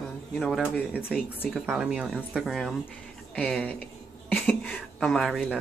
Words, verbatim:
you know, whatever it takes. You can follow me on Instagram at Amari Love.